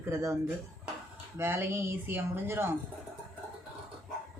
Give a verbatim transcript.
இருக்கிறத வந்து வேலையும் ஈஸியாக முடிஞ்சிடும்.